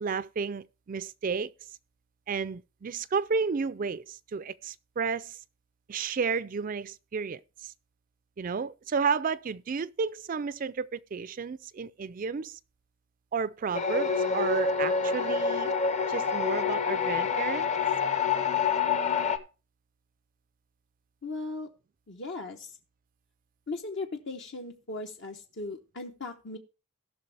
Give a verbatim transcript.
laughing mistakes, and discovering new ways to express a shared human experience. You know? So, how about you? Do you think some misinterpretations in idioms or proverbs are actually just more about our grandparents? Well, yes. Misinterpretation force us to unpack meaning